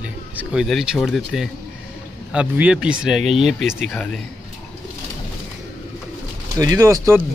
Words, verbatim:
इसको इधर ही छोड़ देते हैं। अब ये पीस रह गया, ये पीस दिखा दें। तो जी दोस्तों